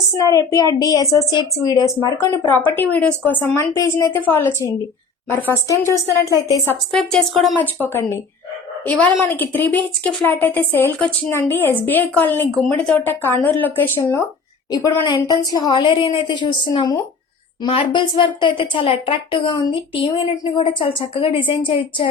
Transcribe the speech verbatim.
చూస్తున్నారు AP అడ్డీ associates videos. మరికొన్ని property videos కోసం మన పేజ్ని అయితే ఫాలో చేయండి. మరి ఫస్ట్ టైం చూస్తున్నట్లయితే సబ్స్క్రైబ్ చేసుకోవడం మర్చిపోకండి. ఇవాళ మనకి త్రీ బిహెచ్కే ఫ్లాట్ అయితే సేల్కి వచ్చిందండి. ఎస్బీఐ కాలనీ గుమ్మడి తోట కానూరు లొకేషన్లో. ఇప్పుడు మన ఎంట్రన్స్లో హాల్ ఏరియాని అయితే చూస్తున్నాము. మార్బుల్స్ వర్క్ అయితే చాలా అట్రాక్టివ్గా ఉంది. టీవీ యూనిట్ని కూడా చాలా చక్కగా డిజైన్ చేయించారు.